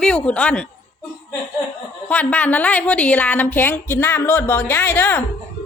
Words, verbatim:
วิวคุณอ้อนฮอดบ้านน่ะไล่พอดีลาน้ำแข็งกินน้ำโลดบอกยายเด้อ